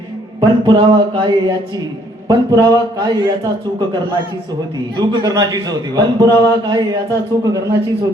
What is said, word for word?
पण पुरावा काय याची पण पुरावा काय याचा चूक करण्याचीच होती चूक करण्याचीच होती पण पुरावा काय याचा चूक करण्याचीच होती.